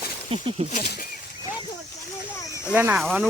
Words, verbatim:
એટલે નાવાનું